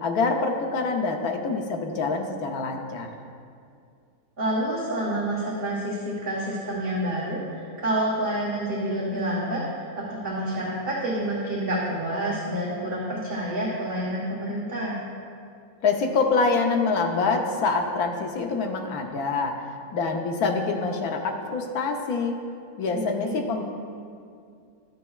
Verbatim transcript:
agar pertukaran data itu bisa berjalan secara lancar. Lalu selama masa transisi ke sistem yang baru, kalau pelayanan jadi lebih lambat, apakah masyarakat jadi makin nggak puas dan kurang percaya ke layanan pemerintah? Resiko pelayanan melambat saat transisi itu memang ada dan bisa bikin masyarakat frustasi. Biasanya sih